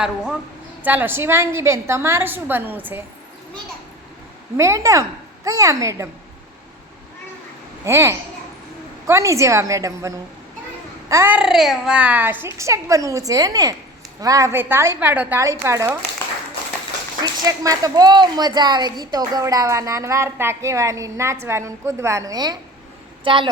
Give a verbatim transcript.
સારું હો. ચાલો શિવાંગી બેન, તમારે શું બનવું છે? મેડમ. કયા મેડમ? હે, કોની જેવા મેડમ બનવું? અરે વાહ, શિક્ષક બનવું છે ને? વાહ ભાઈ, તાળી પાડો, તાળી પાડો. શિક્ષકમાં તો બહુ મજા આવે, ગીતો ગવડાવવાના, વાર્તા કહેવાની, નાચવાનું, કૂદવાનું. હે, ચાલો.